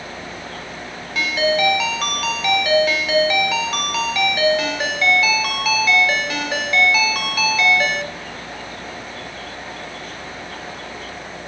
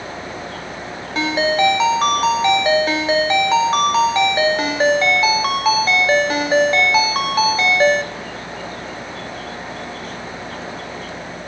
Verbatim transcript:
(no speech)